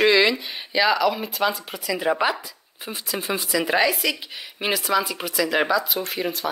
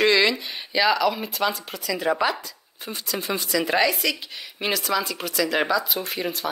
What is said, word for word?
schön. Ja, auch mit zwanzig Prozent Rabatt. fünfzehn fünfzehn dreißig minus zwanzig Prozent Rabatt, so vierundzwanzig